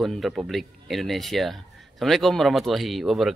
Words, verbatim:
Republik Indonesia. Assalamualaikum warahmatullahi wabarakatuh.